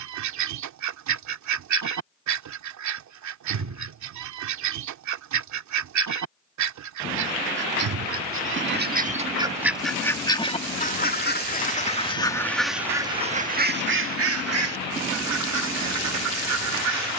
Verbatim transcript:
(no speech)